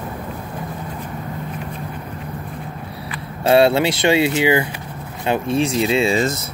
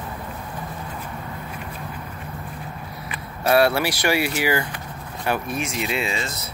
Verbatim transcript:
Uh, let me show you here how easy it is.